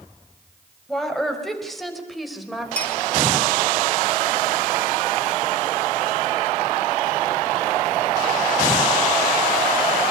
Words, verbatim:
Why, or fifty cents a piece is my...